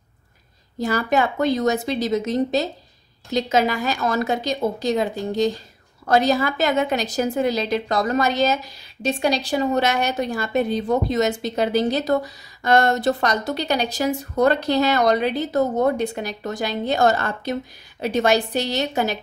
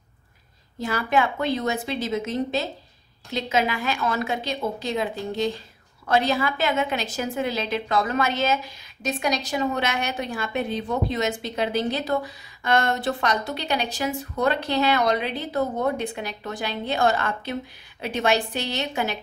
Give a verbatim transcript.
यहाँ पे आपको यूएसबी डिबगिंग पे क्लिक करना है, ऑन करके ओके कर देंगे। और यहाँ पे अगर कनेक्शन से रिलेटेड प्रॉब्लम आ रही है, डिसकनेक्शन हो रहा है, तो यहाँ पे रिवोक यूएसबी कर देंगे। तो जो फालतू के कनेक्शंस हो रखे हैं ऑलरेडी, तो वो डिसकनेक्ट हो जाएंगे और आपके डिवाइस से ये कनेक्ट